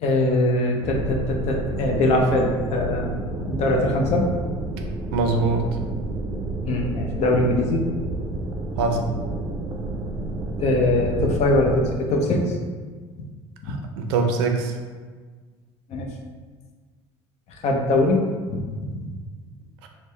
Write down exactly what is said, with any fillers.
آه، تت- تت- تت- آه، بيلعب في آه، الدوري الخمسة. مظبوط. مم، في الدوري الإنجليزي. حصل. آه، توب فايف ولا توب توب ستة؟ توب ستة. ماشي. خد دوري.